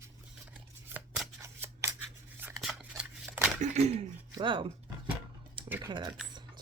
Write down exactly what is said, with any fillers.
Whoa. Okay, that's